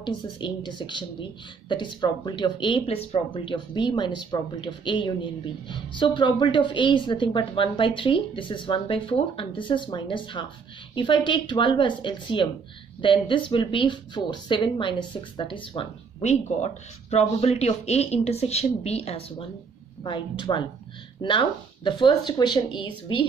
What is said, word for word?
What is this A intersection B? That is probability of A plus probability of B minus probability of A union B. So probability of A is nothing but one by three, this is one by four, and this is minus half. If I take twelve as L C M, then this will be four, seven minus six, that is one. We got probability of A intersection B as one by twelve. Now the first question is, we